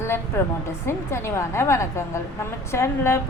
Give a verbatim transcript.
Len ப்ரமோட்டர்ஸின் கனிவான வணக்கங்கள். நம்ம சேனலில்